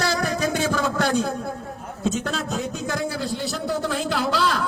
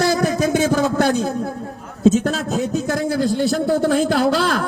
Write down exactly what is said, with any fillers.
केंद्रीय प्रवक्ता जी कि जितना खेती करेंगे विश्लेषण तो उतना ही का होगा।